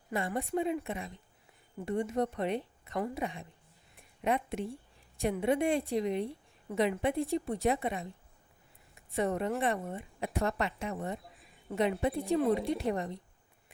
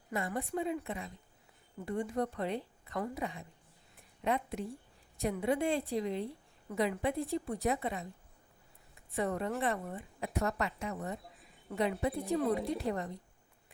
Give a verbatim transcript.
नामस्मरण करावे, दूध व फळे खाऊन राहावे. रात्री चंद्रोदयाच्या वेळी गणपतीची पूजा करावी. चौरंगावर अथवा पाटावर गणपतीची मूर्ती ठेवावी.